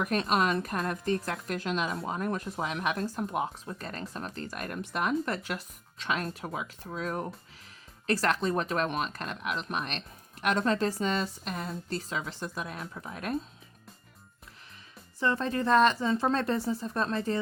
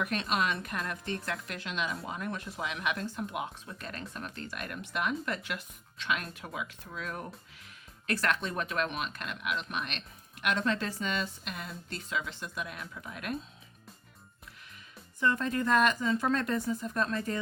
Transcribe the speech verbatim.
working on kind of the exact vision that I'm wanting, which is why I'm having some blocks with getting some of these items done, but just trying to work through exactly what do I want kind of out of my out of my business and the services that I am providing. So if I do that, then for my business, I've got my daily